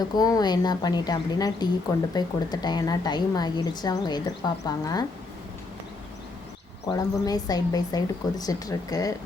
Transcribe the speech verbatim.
அதுக்கும் என்ன பண்ணிட்டேன் அப்படின்னா டீ கொண்டு போய் கொடுத்துட்டேன். ஏன்னா டைம் ஆகிடுச்சு, அவங்க எதிர்பார்ப்பாங்க. குழம்புமே சைட் பை சைடு கொதிச்சிட்ருக்கு.